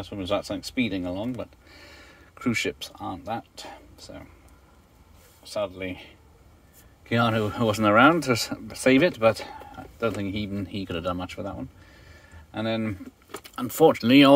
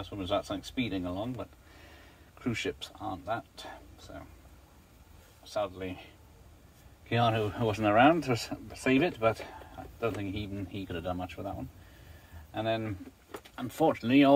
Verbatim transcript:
I suppose that's like speeding along, but cruise ships aren't that. So sadly Keanu wasn't around to save it, but I don't think even he could have done much for that one. And then unfortunately